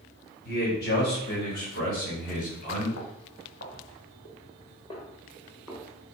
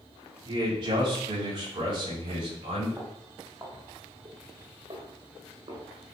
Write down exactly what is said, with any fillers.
He had just been expressing his un